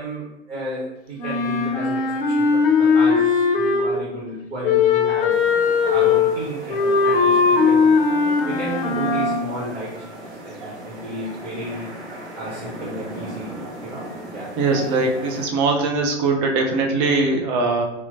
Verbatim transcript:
um, uh, we can deem it as an exception, but uh, as you are able who are able to have our own clean air and just breathe it, we tend to do these small life changes like that can be very uh, simple and easy, you know. Yeah. Yes, like this small changes could definitely uh,